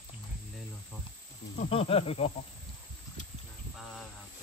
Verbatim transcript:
lên rồi thôi.